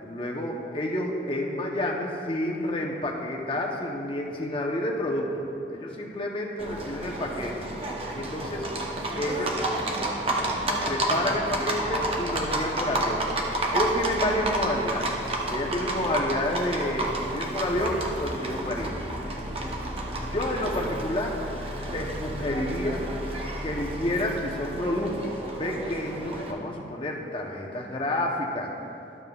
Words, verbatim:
Luego ellos en Miami, sin reempaquetar, sin, sin abrir el producto, ellos simplemente reciben el paquete. Entonces ellos preparan el paquete y lo envían por avión. Ellos tienen varias modalidades. Ellos tienen modalidades de ir por avión o de ir por avión. Yo en lo particular les sugeriría que hicieran, si son productos pequeños, vamos a suponer tarjetas gráficas,